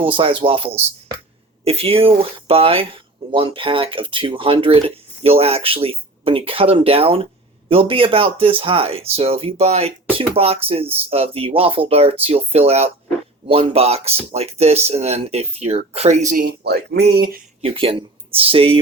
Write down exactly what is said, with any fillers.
full-size waffles. If you buy one pack of two hundred, you'll actually, when you cut them down, you'll be about this high. So if you buy two boxes of the waffle darts, you'll fill out one box like this, and then if you're crazy like me, you can save